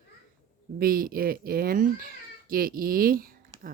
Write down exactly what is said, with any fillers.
B A N K E